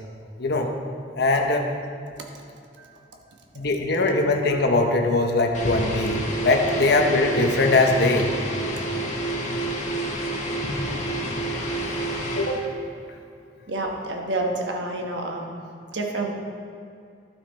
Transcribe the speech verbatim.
you know, and they, they don't even think about it was like twenty. Like they are built different as they. Yeah, uh, built, uh, you know, um, different